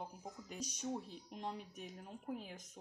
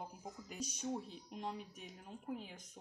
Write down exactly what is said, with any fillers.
Coloca um pouco de churri, o nome dele eu não conheço.